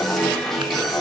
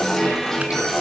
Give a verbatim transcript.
(no speech)